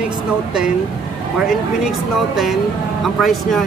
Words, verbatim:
Note ten or Infinix Note ten, ang price niya